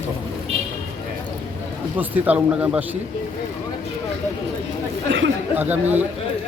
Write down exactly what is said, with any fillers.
উপস্থিত আলমডাঙ্গাবাসী, আগামী